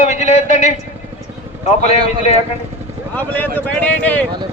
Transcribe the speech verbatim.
విజిలేద్దండి, లోపలే విజిలేయకండి.